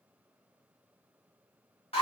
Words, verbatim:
(no speech)